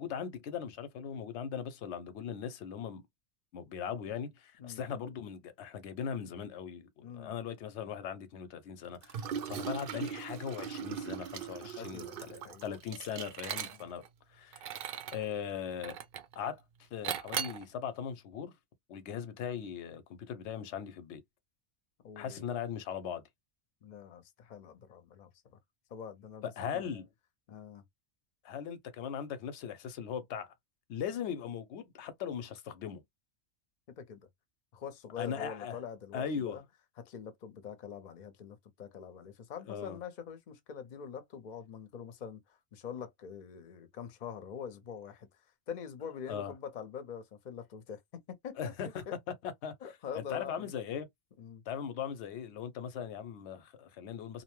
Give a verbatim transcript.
موجود عندي كده، انا مش عارف هل هو موجود عندي انا بس ولا عند كل الناس اللي هم م- بيلعبوا يعني. اصل احنا برضو من ج- احنا جايبينها من زمان قوي. مم. انا دلوقتي مثلا واحد عندي اثنين وثلاثين سنه، فانا بلعب بقالي حاجه و20 سنه، خمسة وعشرين، ايوه دي حقيقة. ثلاثين سنه، فاهم؟ فانا آه، قعدت حوالي سبعة ثمان شهور، والجهاز بتاعي الكمبيوتر بتاعي مش عندي في البيت. حاسس ان انا قاعد مش على بعضي. لا استحالة أقدر أعملها بصراحة، سواء ده أنا بسمع. فهل آه. هل انت كمان عندك نفس الاحساس اللي هو بتاع لازم يبقى موجود حتى لو مش هستخدمه؟ كده كده أخويا الصغير انا هو اللي أ- طالع دلوقتي بقى، ايوه. هات لي اللابتوب بتاعك ألعب عليه، هات لي اللابتوب بتاعك ألعب عليه. فساعات مثلا اه. ماشي مفيش مشكلة أديله اللابتوب وأقعد من غيره مثلا، مش هقول لك آه، كام شهر، هو أسبوع واحد. تاني أسبوع بيلاقيني اه. بخبط على الباب عشان فين اللابتوب بتاعي. انت هفضل عارف عامل أعمل. زي ايه؟ مم. انت عارف الموضوع عامل زي ايه؟ لو انت مثلا يا عم خ- خلينا نقول مثلا